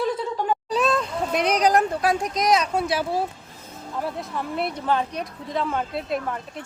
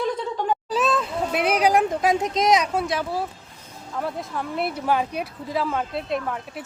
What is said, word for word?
চলো চলো তোমরা বেরিয়ে গেলাম দোকান থেকে। এখন যাব আমাদের সামনেই মার্কেট, ক্ষুদিরাম মার্কেট। এই মার্কেটে